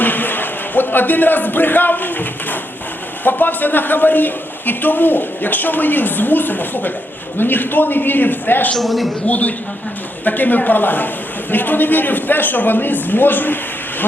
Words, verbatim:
От один раз збрехав, попався на хабарі. І тому, якщо ми їх змусимо, слухайте, ну ніхто не вірив в те, що вони будуть такими в парламенті. Ніхто не вірив в те, що вони зможуть